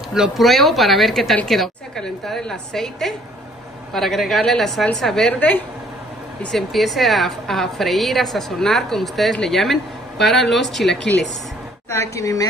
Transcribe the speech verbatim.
Lo pruebo para ver qué tal quedó. Vamos a calentar el aceite para agregarle la salsa verde y se empiece a, a freír, a sazonar, como ustedes le llamen, para los chilaquiles. Está aquí mi mesa.